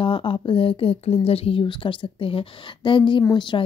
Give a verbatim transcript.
आप क्लिनज़र ही यूज़ कर सकते हैं। दैन जी मॉइस्चराइजर